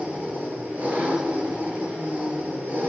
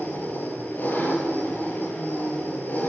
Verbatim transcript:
(no speech)